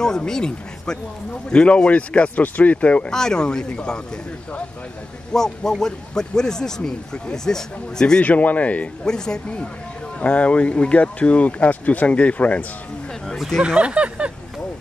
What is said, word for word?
know the meaning, but you know where is Castro Street? Uh, I don't know anything about that. Well, well, what? But what does this mean? Is this is Division this, one A? What does that mean? Uh, we we got to ask to some gay friends. What they know?